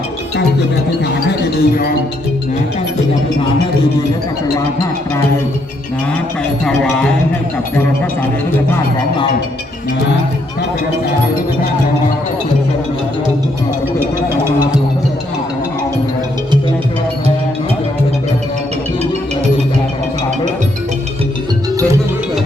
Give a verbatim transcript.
ตั้งจิตอธิษฐานให้ดีๆโยมนะตั้งจิตอธิษฐานให้ดีๆแล้วก็ไปวางผ้าไตรนะไปถวายให้กับบรมสารีริกธาตุของเรานะถ้าบรมสารีริกธาตุของเราก็เกิดเป็นเหมือนองค์สมเด็จพระสัมมาสัมพุทธเจ้าของเราเลยเป็นตัวแทนเนาะเป็นตัวแทนเป็นที่ยึดเหนี่ยวจิตใจของชาวพุทธเป็นที่